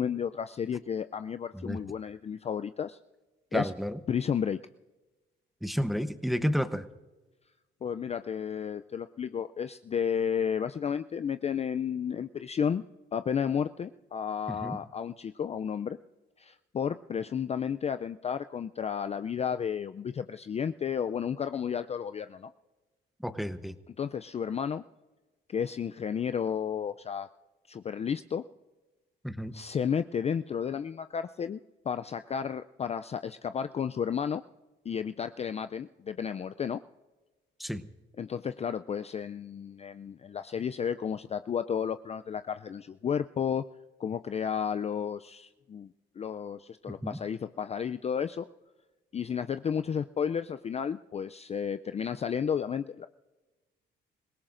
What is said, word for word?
de otra serie que a mí me pareció muy buena y es de mis favoritas. Claro, es claro. Prison Break. Prison Break. ¿Y de qué trata? Pues mira, te, te lo explico. Es de... Básicamente meten en, en prisión a pena de muerte a, uh-huh. a un chico, a un hombre, por presuntamente atentar contra la vida de un vicepresidente o, bueno, un cargo muy alto del gobierno, ¿no? Ok, ok. Entonces, su hermano, que es ingeniero, o sea, súper listo, uh-huh. se mete dentro de la misma cárcel para sacar, para sa- escapar con su hermano y evitar que le maten de pena de muerte, ¿no? Sí. Entonces, claro, pues en, en, en la serie se ve cómo se tatúa todos los planos de la cárcel en su cuerpo, cómo crea los, los, esto, los pasadizos para salir y todo eso. Y sin hacerte muchos spoilers, al final, pues eh, terminan saliendo, obviamente.